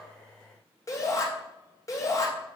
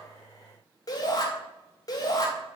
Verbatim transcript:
(no speech)